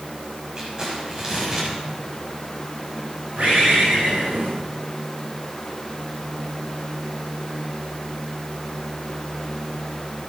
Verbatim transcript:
(no speech)